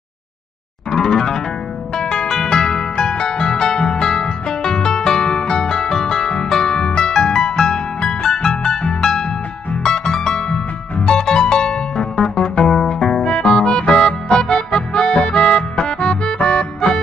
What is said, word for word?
(no speech)